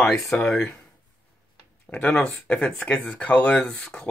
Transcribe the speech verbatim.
So I don't know if, if it gets its colors close